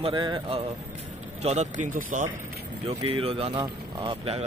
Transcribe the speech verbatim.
number है चौदह तीन सौ सात जो कि रोज़ाना प्रयागराज